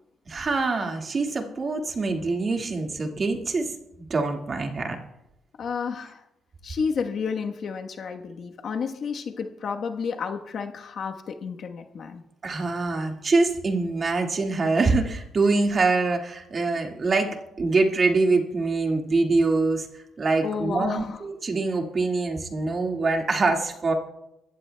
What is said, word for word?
Ha, she supports my delusions, okay? Just don't mind her. Uh, she's a real influencer, I believe. Honestly, she could probably outrank half the internet, man. Ah, just imagine her doing her uh, like get ready with me videos, like Oh, mom wow. featuring opinions no one asked for.